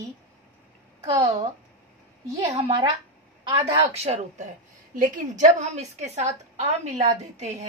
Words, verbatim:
क, ये हमारा आधा अक्षर होता है, लेकिन जब हम इसके साथ आ मिला देते हैं